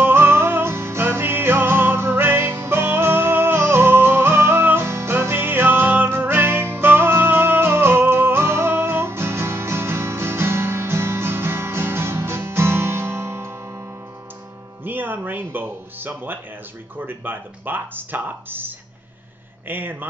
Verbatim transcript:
a neon rainbow, a neon rainbow. Neon Rainbow, somewhat as recorded by the Box Tops. And my